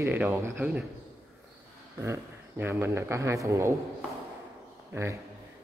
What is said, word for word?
để đồ các thứ nè. Đó, nhà mình là có hai phòng ngủ. Đây,